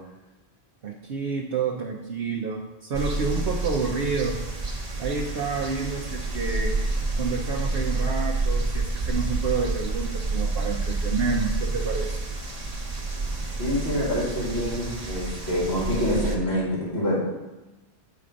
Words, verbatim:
Aquí todo tranquilo, solo que un poco aburrido. Ahí está viendo que conversamos ahí un rato, que hacemos un juego de preguntas como para entretenernos. ¿Qué te parece? Sí, sí, me parece bien. Este, como que quieres terminar el detective.